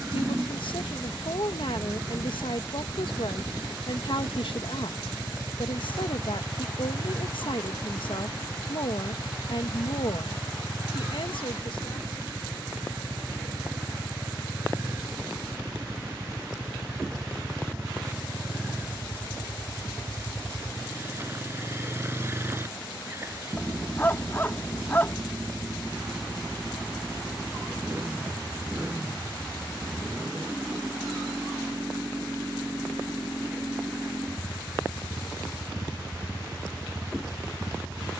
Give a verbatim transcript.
He would consider the whole matter and decide what was right and how he should act. But instead of that he only excited himself more and more. He answered his master